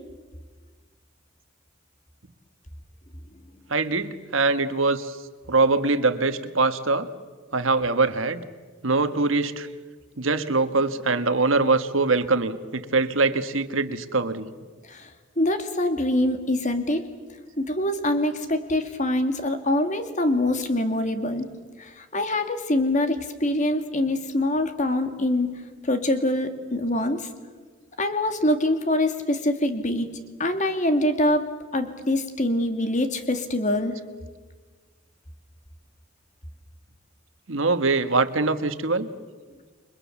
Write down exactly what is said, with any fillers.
I did, and it was probably the best pasta I have ever had. No tourist, just locals, and the owner was so welcoming. It felt like a secret discovery. That's a dream, isn't it? Those unexpected finds are always the most memorable. I had a similar experience in a small town in Portugal once. I was looking for a specific beach and I ended up at this tiny village festival. No way, what kind of festival?